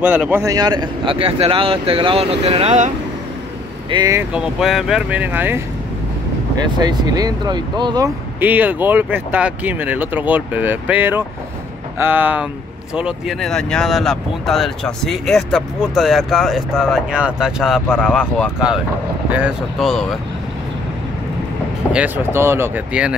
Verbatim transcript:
Bueno, les voy a enseñar aquí a este lado. Este lado no tiene nada. Y como pueden ver, miren ahí, es seis cilindros y todo. Y el golpe está aquí, miren, el otro golpe, ¿ve? Pero um, solo tiene dañada la punta del chasis. Esta punta de acá está dañada, está echada para abajo acá, ¿ve? Eso es todo, ¿ve? Eso es todo lo que tiene.